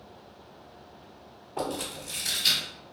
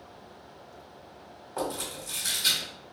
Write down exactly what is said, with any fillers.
(no speech)